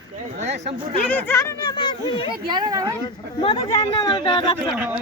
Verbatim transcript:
संपूर्ण जानु न म त जान्न मलाई डर लाग्छ